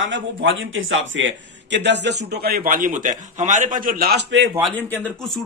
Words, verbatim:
है वो वॉल्यूम के हिसाब से है कि दस दस सूटों का ये वॉल्यूम होता है। हमारे पास जो लास्ट पे वॉल्यूम के अंदर कुछ